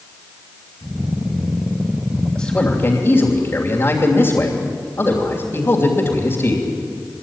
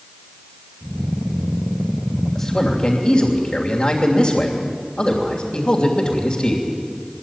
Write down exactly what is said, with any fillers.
A swimmer can easily carry a knife in this way, otherwise he holds it between his teeth.